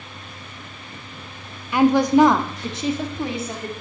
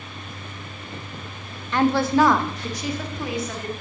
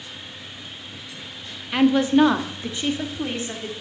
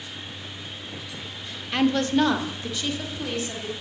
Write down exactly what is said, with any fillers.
and was now the chief of police of the